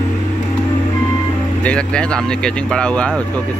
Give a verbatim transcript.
देख सकते हैं सामने कैचिंग पड़ा हुआ है, उसको किस